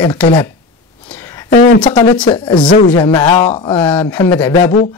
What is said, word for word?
انقلاب. انتقلت الزوجة مع محمد عبابو